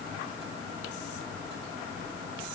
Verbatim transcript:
(no speech)